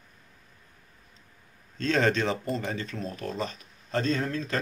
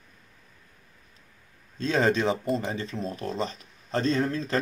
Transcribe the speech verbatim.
هي هذه لابومب عندي في الموطور. لاحظ هذه هنا من